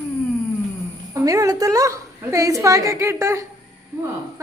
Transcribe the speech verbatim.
mummy വെളുത്തല്ലോ face pack ഒക്കെ ഇട്ട്